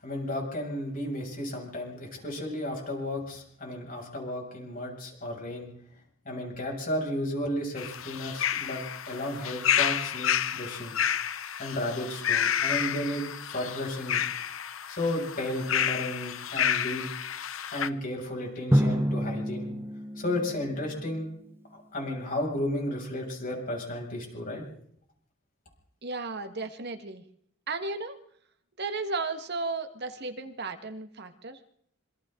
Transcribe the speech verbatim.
I mean, dog can be messy sometimes, especially after walks. I mean, after walk in muds or rain. I mean, cats are usually self cleaners, but along health dogs need brushing, and rabbits too. I mean, they need short brushing, so tail trimming and leaf and careful attention to hygiene. So it's interesting. I mean, how grooming reflects their personalities too, right? Yeah, definitely. And you know, there is also the sleeping pattern factor.